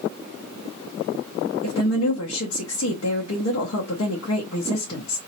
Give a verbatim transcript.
If the maneuver should succeed, there would be little hope of any great resistance.